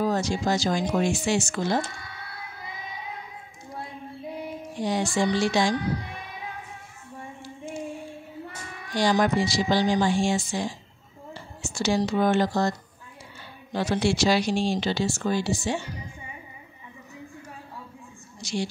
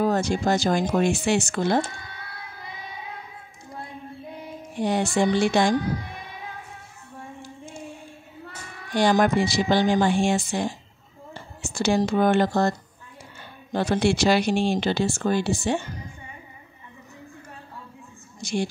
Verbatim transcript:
আজি পৰা জয়েন কৰিছে স্কুলত এ এসেম্বলি টাইম এ আমাৰ প্ৰিন্সিপাল মেম আহি আছে ষ্টুডেণ্টবোৰৰ লগত নতুন টিচাৰখিনিক ইন্ট্ৰোডিউস কৰি দিছে